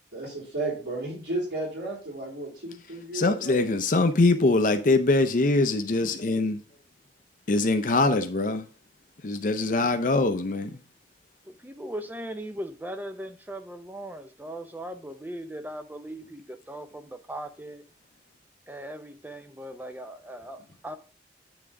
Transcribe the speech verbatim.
That's a fact, bro. He just got drafted like what two, three years some ago? Some people like their best years is just in is in college, bro. It's, that's just how it goes, man. But people were saying he was better than Trevor Lawrence, dog. So I believe that I believe he could throw from the pocket and everything. But like I, I, I